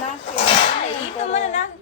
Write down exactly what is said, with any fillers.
Ito mo na lang.